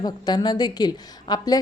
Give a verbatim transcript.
भक्तांना देखील आपल्या